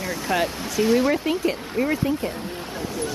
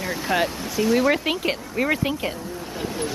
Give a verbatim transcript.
Cut. See, we were thinking. We were thinking.